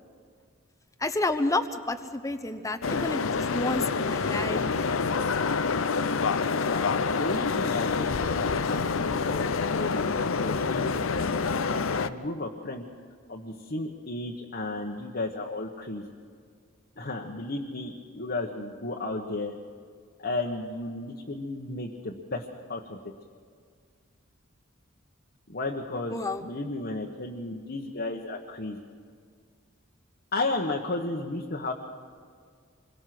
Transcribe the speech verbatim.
I said I would love to participate in that, even if it is once in my life. A group of friends of the same age, and you guys are all crazy. Believe me, you guys will go out there and you literally make the best out of it. Why? Because wow. Believe me when I tell you, these guys are crazy. I and my cousins used to have